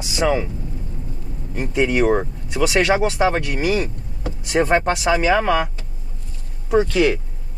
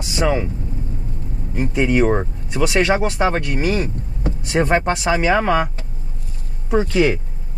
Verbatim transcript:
ação interior. Se você já gostava de mim, você vai passar a me amar. Por quê?